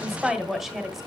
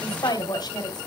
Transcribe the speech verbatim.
in spite of what she had experienced.